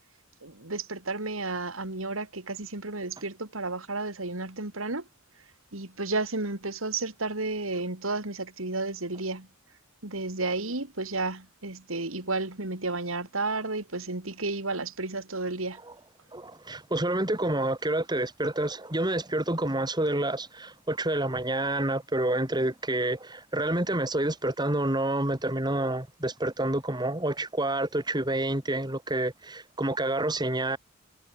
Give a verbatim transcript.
despertarme a, a mi hora que casi siempre me despierto para bajar a desayunar temprano y pues ya se me empezó a hacer tarde en todas mis actividades del día. Desde ahí pues ya este igual me metí a bañar tarde y pues sentí que iba a las prisas todo el día. Usualmente como a qué hora te despiertas. Yo me despierto como a eso de las ocho de la mañana, pero entre que realmente me estoy despertando o no, me termino despertando como ocho y cuarto, ocho y veinte, lo que como que agarro señal